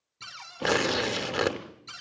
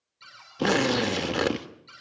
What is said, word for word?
(no speech)